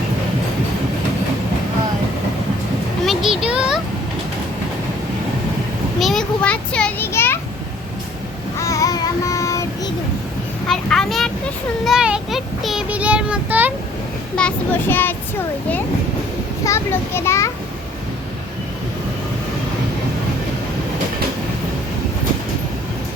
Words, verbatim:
আমি ডিডু মিমি ঘুমাচ্ছে ওদিকে আর আমার ডিডু আর আমি একটা সুন্দর একটা টেবিলের মতন বাস বসে আছি ওই যে সব লোকেরা